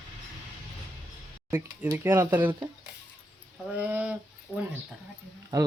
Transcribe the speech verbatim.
ಇದಕ್ಕೆ ಇದಕ್ಕೇನಂತಾರೆ ಇದಕ್ಕೆ? ಅಲ್ಲ